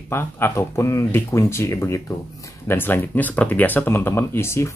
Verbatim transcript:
ataupun dikunci begitu. Dan selanjutnya seperti biasa teman-teman isi